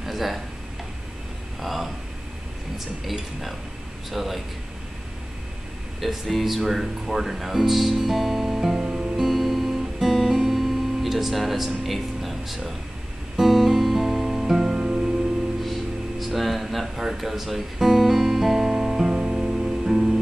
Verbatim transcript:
has a, um, I think it's an eighth note. So like, if these were quarter notes, he does that as an eighth note. So, so then that part goes like.